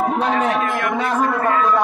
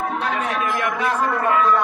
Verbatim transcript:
जीवन में